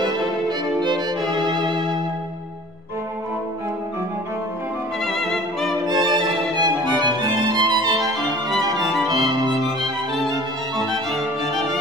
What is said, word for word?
(no speech)